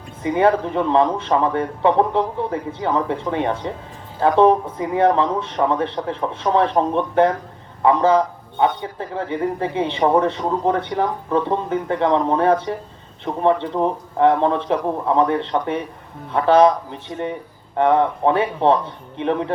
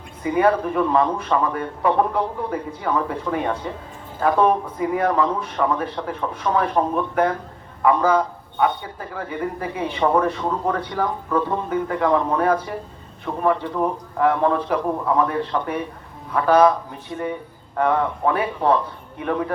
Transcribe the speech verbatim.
Senior দুজন মানুষ আমাদের, তপন কাকুকেও দেখেছি আমার পেছনেই আছে, এত সিনিয়র মানুষ আমাদের সাথে সবসময় সঙ্গত দেন। আমরা আজকের থেকে যেদিন থেকে এই শহরে শুরু করেছিলাম প্রথম দিন থেকে আমার মনে আছে সুকুমার জেঠু, মনোজ কাকু আমাদের সাথে হাঁটা মিছিলে অনেক পথ কিলোমিটার